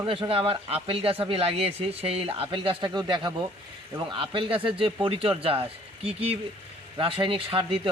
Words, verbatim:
সঙ্গে সঙ্গে আমার আপেল গাছ আমি লাগিয়েছি, সেই আপেল গাছটাকেও দেখাবো এবং আপেল গাছের যে পরিচর্যা, কি কি রাসায়নিক সার দিতে